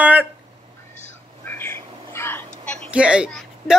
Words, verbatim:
Okay.